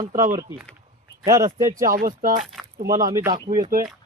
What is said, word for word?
अंतरावरती ह्या रस्त्याची अवस्था तुम्हाला आम्ही दाखवू येतोय।